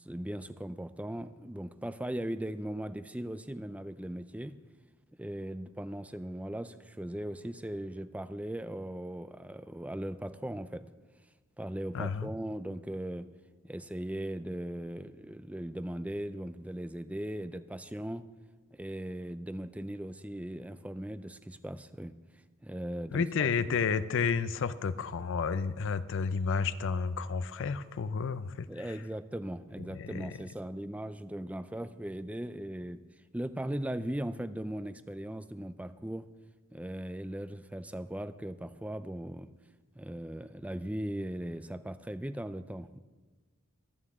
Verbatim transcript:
bien se comportant. Donc, parfois, il y a eu des moments difficiles aussi, même avec le métier. Et pendant ces moments-là, ce que je faisais aussi, c'est je parlais au, à, à leur patron, en fait. Parler au patron, donc euh, essayer de lui demander donc, de les aider, d'être patient et de me tenir aussi informé de ce qui se passe. Oui. Euh, oui, tu es une sorte de, grand, de l'image d'un grand frère pour eux, en fait. Exactement, exactement, et... c'est ça, l'image d'un grand frère qui peut aider et leur parler de la vie, en fait, de mon expérience, de mon parcours, euh, et leur faire savoir que parfois, bon, euh, la vie, elle, ça part très vite dans le temps.